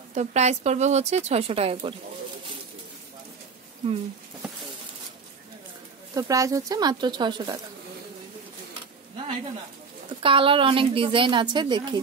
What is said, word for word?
তো প্রাইস পড়বে হচ্ছে ছয়শো টাকা করে। হুম তো প্রাইস হচ্ছে মাত্র ছয়শো টাকা। তো কালার অনেক ডিজাইন আছে, দেখি